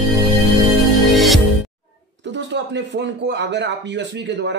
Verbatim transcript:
तो दोस्तों अपने फोन को अगर आप यूएसबी के द्वारा